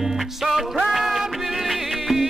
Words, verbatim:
So proudly